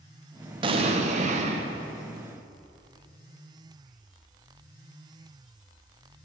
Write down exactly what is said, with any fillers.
(no speech)